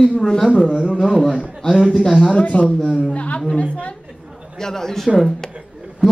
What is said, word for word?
even remember. I don't know. I, I don't think I had a tongue then. Or, the Optimus one? Yeah, that, sure.